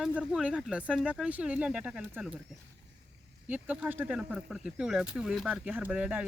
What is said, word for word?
जर गोळी घातलं संध्याकाळी शेळी लेंड्या टाकायला चालू करते. इतकं फास्ट त्यानं फरक पडतो. पिवळ्या पिवळी बारकी हरभऱ्या डाळी